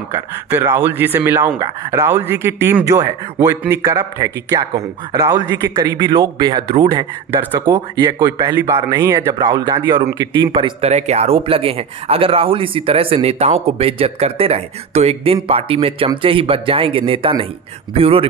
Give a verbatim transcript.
कर, फिर राहुल जी से मिलाऊंगा। राहुल जी की टीम जो है वो इतनी करप्ट है कि क्या कहूं। राहुल जी के करीबी लोग बेहद रूड हैं। दर्शकों, यह कोई पहली बार नहीं है जब राहुल गांधी और उनकी टीम पर इस तरह के आरोप लगे हैं। अगर राहुल इसी तरह से नेताओं को बेइज्जत करते रहे तो एक दिन पार्टी में चमचे ही बच जाएंगे, नेता नहीं। ब्यूरो